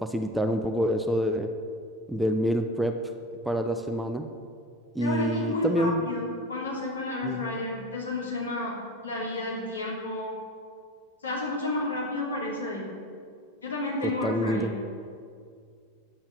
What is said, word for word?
facilitar un poco eso de, del meal prep para la semana. Y Y ahora es muy también, rápido. Cuando haces con la air ujú, fryer, te soluciona la vida, el tiempo. Se hace mucho más rápido, parece, digo. Yo también tengo air totalmente. fryer.